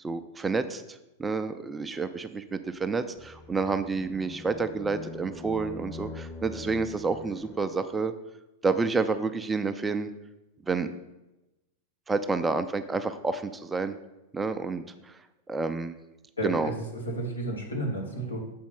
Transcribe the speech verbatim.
so vernetzt, ne? Ich habe ich habe mich mit denen vernetzt und dann haben die mich weitergeleitet, empfohlen und so, ne? Deswegen ist das auch 'ne super Sache. Da würde ich einfach wirklich jedem empfehlen, wenn falls man da anfängt, einfach offen zu sein, ne? Und, ähm, Ja, es genau. ist es ist letztendlich wie so 'n Spinnennetz, nicht? Du